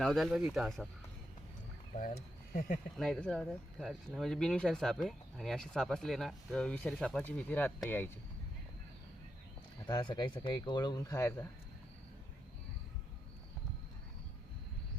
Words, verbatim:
नावदाल बघ इथं असा नाही तसं नाही, म्हणजे बिनविषारी साप आहे. आणि असे साप असले ना तर विषारी सापाची भीती राहत यायची. आता सकाळी सकाळी वळवून खायचा.